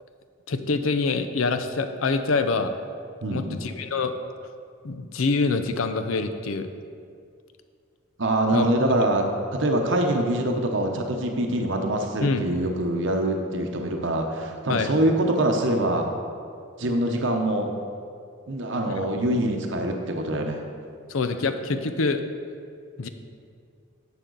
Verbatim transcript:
徹底的にやらせてあげちゃえば、うん、もっと自分の自由の時間が増えるっていう。ああ、なるほどね。だから、例えば会議の議事録とかをチャット ジーピーティー にまとまらせるっていう、うん、よくやるっていう人もいるから、多分そういうことからすれば、はい、自分の時間も、あの、有意義に使えるってことだよね。そうで、結局、